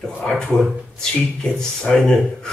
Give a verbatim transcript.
Doch Arthur zieht jetzt seine